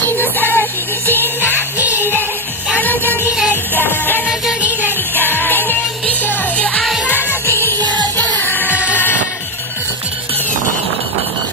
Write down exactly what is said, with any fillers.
犬騒ぎにしないで彼女になりたい彼女になりたい天然美少女I wanna be your